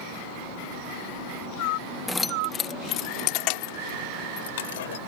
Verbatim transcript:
(no speech)